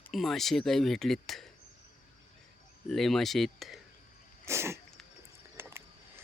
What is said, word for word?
मासे काही भेटलेत, लय मासे आहेत.